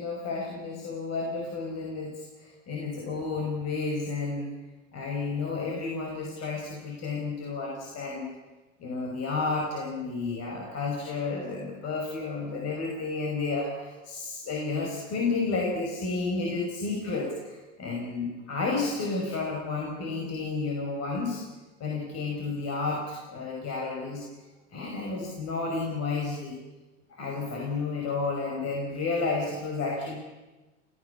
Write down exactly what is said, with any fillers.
Your fashion is so wonderful in its in its own ways, and I know everyone just tries to pretend to understand, you know, the art and the uh, cultures and the perfumes and everything, and they are, s- uh, you know, squinting like they're seeing hidden secrets. And I stood in front of one painting, you know, once when it came to the art uh, galleries, and I was nodding wisely as if I knew it all, and then realized it was actually